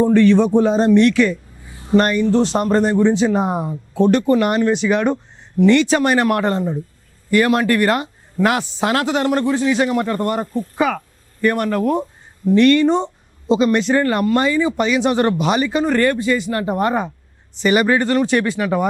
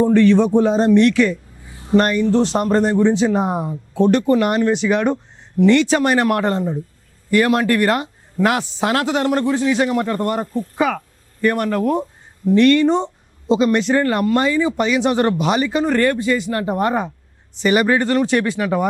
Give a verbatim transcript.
యువకులారా మీకే నా హిందూ సాంప్రదాయం గురించి నా కొడుకు నాన్ వేసిగాడు నీచమైన మాటలు అన్నాడు. ఏమంటివిరా? నా సనాతన ధర్మం గురించి నీచంగా మాట్లాడతావారా కుక్క? ఏమన్నావు? నేను ఒక మెసిరేన్ అమ్మాయిని పదిహేను సంవత్సరాల బాలికను రేపు చేసినంటవారా? సెలబ్రిటీలను కూడా చేపించినంటవారా?